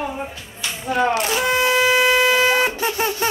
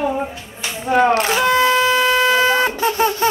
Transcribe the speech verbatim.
Oh.